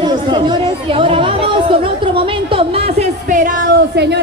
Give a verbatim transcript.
Señores, y ahora vamos con otro momento más esperado, señores.